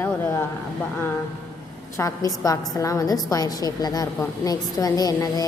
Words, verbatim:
ஒரு chalk piece box எல்லாம் வந்து ஸ்கொயர் ஷேப்பில் தான் இருக்கும். நெக்ஸ்ட் வந்து என்னது